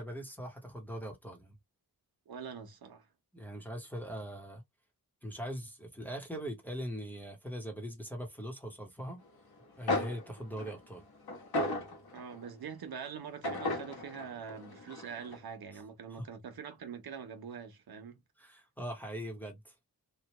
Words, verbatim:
باريس الصراحة تاخد دوري أبطال يعني. ولا انا الصراحه. يعني مش عايز فرقة، مش عايز في الآخر يتقال إن فرقة زي باريس بسبب فلوسها وصرفها آه، هي اللي تاخد دوري أبطال. اه بس دي هتبقى اقل مره تقريبا خدوا فيها بفلوس اقل حاجه، يعني هم كانوا لما كانوا صارفين اكتر من كده ما جابوهاش، فاهم. اه حقيقي بجد.